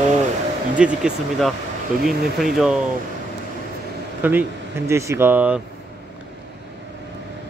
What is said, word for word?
어, 이제 짓겠습니다. 여기 있는 편의점 편의 현재 시간